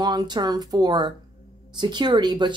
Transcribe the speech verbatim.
long term for security, but